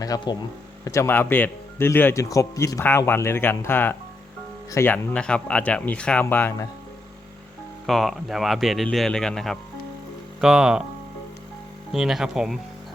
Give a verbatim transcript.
นะครับผมก็จะมาอัปเดตเรื่อยๆจนครบยี่สิบห้าวันเลยด้วยกันถ้าขยันนะครับอาจจะมีข้ามบ้างนะก็เดี๋ยวมาอัปเดตเรื่อยๆเลยกันนะครับก็นี่นะครับผม